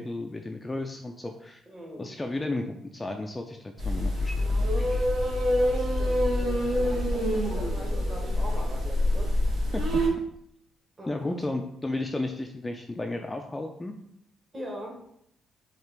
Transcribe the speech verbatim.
wird immer größer und so. Das ist, glaube ich, wieder in einer guten Zeit. Man sollte sich da jetzt mal beschäftigen. Ja gut, dann, dann will ich da nicht dich länger aufhalten. Ja.